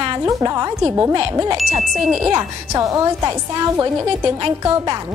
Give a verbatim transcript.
À, lúc đó thì bố mẹ mới lại chợt suy nghĩ là trời ơi, tại sao với những cái tiếng Anh cơ bản